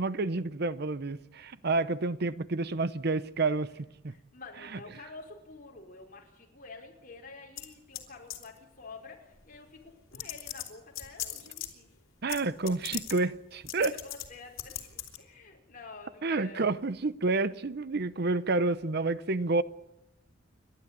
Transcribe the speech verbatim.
Não acredito que você tá me falando isso. Ah, que eu tenho um tempo aqui, deixa eu mastigar esse caroço aqui. Mano, não é um caroço puro. Eu mastigo ela inteira e aí tem um caroço lá que sobra e aí eu fico com ele na boca até eu dividir. Ah, como chiclete. Não, não é. Como chiclete. Não fica comendo caroço não, vai que você engole.